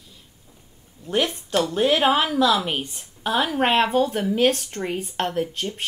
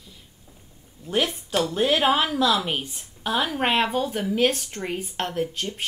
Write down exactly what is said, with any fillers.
Lift the lid on mummies. Unravel the mysteries of Egyptian